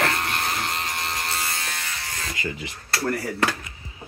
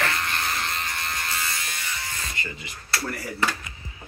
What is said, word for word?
I should have just went ahead and